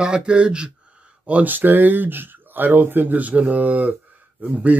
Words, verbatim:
package on stage, I don't think is going to be